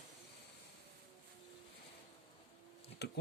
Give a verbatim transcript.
Таку